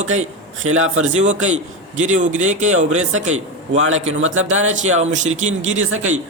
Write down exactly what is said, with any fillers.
کوي خلاف ورزي وکړي ګیرې اوږدې کوي او برې څه کوي واړه کوي. نو مطلب دا نه چې هغه مشرکین ګیرې څه کوي